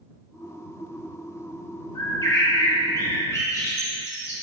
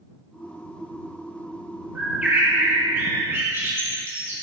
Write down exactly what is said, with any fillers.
(no speech)